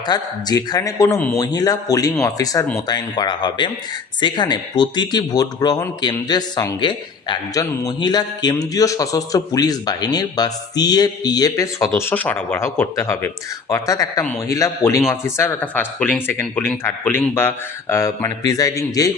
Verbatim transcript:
অর্থাৎ যেখানে কোনো মহিলা পোলিং অফিসার মোতায়েন করা হবে সেখানে প্রতিটি ভোট গ্রহণ কেন্দ্রের সঙ্গে একজন মহিলা কেন্দ্রীয় সশস্ত্র পুলিশ বাহিনীর বা সিএপিএফ এর সদস্য সরবরাহ করতে হবে। অর্থাৎ একটা মহিলা পোলিং অফিসার অর্থাৎ first polling, second polling, third polling বা মানে প্রিজাইডিং যেই